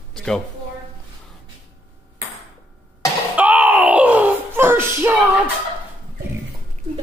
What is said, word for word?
Let's go. Oh! First shot!